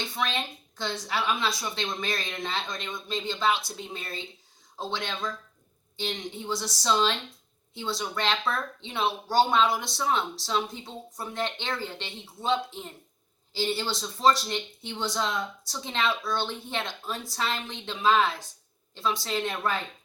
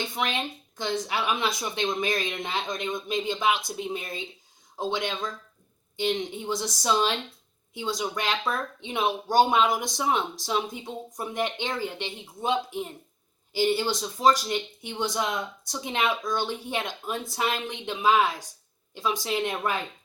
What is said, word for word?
boyfriend, because I'm not sure if they were married or not, or they were maybe about to be married or whatever. And he was a son. He was a rapper, you know, role model to some, some people from that area that he grew up in. And it was unfortunate. He was uh taken out early. He had an untimely demise, if I'm saying that right.